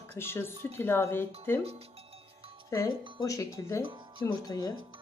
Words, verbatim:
kaşığı süt ilave ettim ve o şekilde yumurtayı